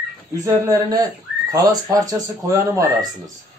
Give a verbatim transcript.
Üzerlerine kalas parçası koyanı mı ararsınız?